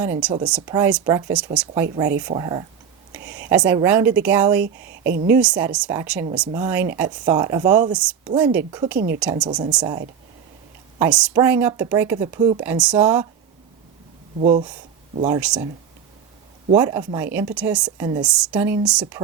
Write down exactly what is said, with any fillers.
until the surprise breakfast was quite ready for her. As I rounded the galley, a new satisfaction was mine at thought of all the splendid cooking utensils inside. I sprang up the break of the poop and saw Wolf Larsen. What of my impetus and the stunning surprise